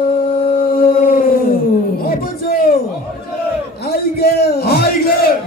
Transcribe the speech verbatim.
Open Joe! Open Joe!